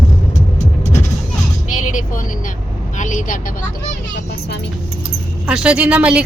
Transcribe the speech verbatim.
ಮೇಲಿಡೆ phone ಇನ್ನ ಅಲ್ಲಿ ಇದು ಅಡ್ಡ ಬಂತು ಮಲ್ಲಿಕಪ್ಪ ಸ್ವಾಮಿ ಅಷ್ಟೊತ್ತಿಂದ ಮಲ್ಲಿಕ